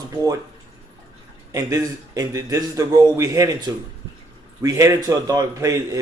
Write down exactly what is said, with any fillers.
board, and this is and this is the road we head into. We head into a dark place.